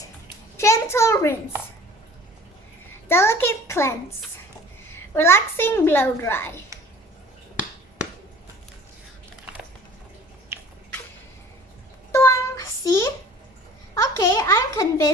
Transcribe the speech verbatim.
Gentle rinse. Delicate cleanse. Relaxing blow dry. Tuang, see? Okay, I'm convinced.